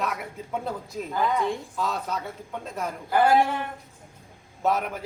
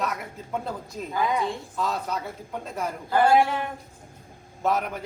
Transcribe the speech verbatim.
సాగర తిప్పన్న వచ్చి ఆ సాగర తిప్పన్న గారు బార